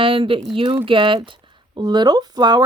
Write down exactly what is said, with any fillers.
and you get little flower